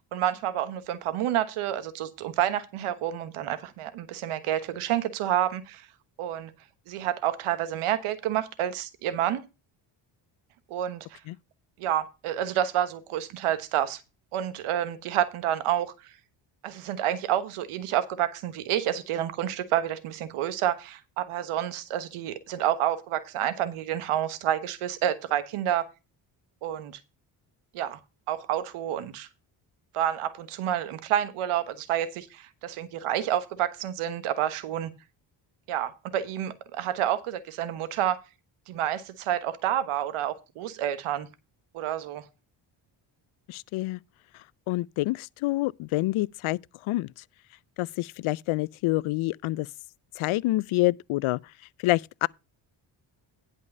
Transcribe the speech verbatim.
und manchmal aber auch nur für ein paar Monate, also so so um Weihnachten herum, um dann einfach mehr ein bisschen mehr Geld für Geschenke zu haben. Und sie hat auch teilweise mehr Geld gemacht als ihr Mann. Und Okay. ja, äh, also das war so größtenteils das. Und, ähm, die hatten dann auch, also sind eigentlich auch so ähnlich aufgewachsen wie ich. Also deren Grundstück war vielleicht ein bisschen größer, aber sonst, also die sind auch aufgewachsen, Einfamilienhaus, drei Geschwis äh, drei Kinder und ja, auch Auto und waren ab und zu mal im kleinen Urlaub. Also es war jetzt nicht, deswegen die reich aufgewachsen sind, aber schon, ja. Und bei ihm hat er auch gesagt, dass seine Mutter die meiste Zeit auch da war oder auch Großeltern oder so. Verstehe. Und denkst du, wenn die Zeit kommt, dass sich vielleicht deine Theorie anders zeigen wird oder vielleicht